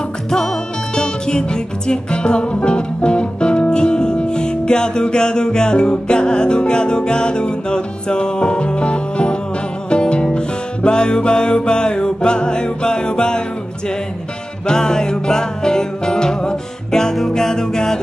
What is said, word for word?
Kto, kto, kiedy, gdzie, kto. I gadu, gadu, gadu, gadu, gadu, gadu nocą. Baju, baju, baju, baju, baju, baju w dzień. Baju, baju, gadu, gadu, gadu.